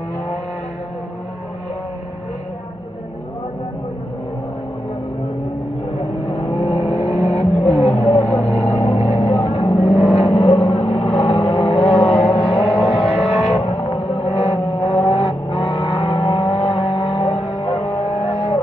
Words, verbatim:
(no speech)